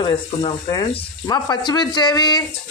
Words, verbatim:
వేసుకుందాం ఫ్రెండ్స్. మా పచ్చిమిర్చి ఏవి